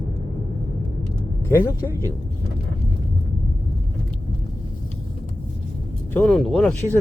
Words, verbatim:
계속 줘요 지금. 저는 워낙 시설